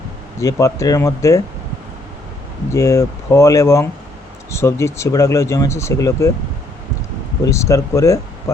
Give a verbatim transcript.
যে পাত্রের মধ্যে যে ফল এবং সবজির ছিবড়াগুলো জমেছে সেগুলোকে পরিষ্কার করে